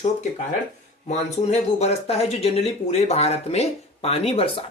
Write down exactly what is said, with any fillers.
विक्षोभ के कारण मानसून है वो बरसता है, जो जनरली पूरे भारत में पानी बरसा